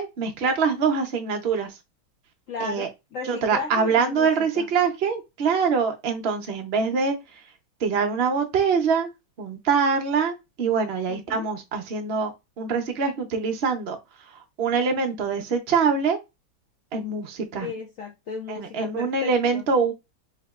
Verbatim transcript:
mezclar las dos asignaturas. Claro, eh, yo tra- hablando del reciclaje, claro, entonces en vez de tirar una botella, juntarla, y bueno, y ahí uh-huh. estamos haciendo un reciclaje utilizando un elemento desechable en música. Exacto, en, música, en un elemento